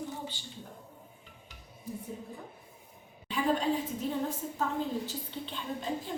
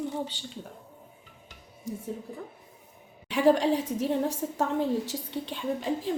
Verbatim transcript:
هو بالشكل ده. ننزله كده. الحاجه بقى اللي هتدينا نفس الطعم للتشيز كيك يا حبيب قلبي